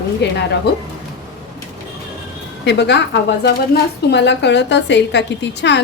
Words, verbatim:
घेणार आहोत. हे बघा, आवाजावरनच तुम्हाला कळत असेल का किती छान